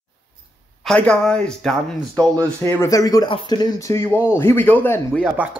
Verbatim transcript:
Hi guys, Dan's Dollars here. A very good afternoon to you all. Here we go then. We are back